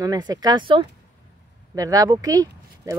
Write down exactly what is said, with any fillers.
No me hace caso, ¿verdad, Buki? Le